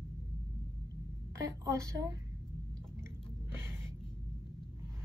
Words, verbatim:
I also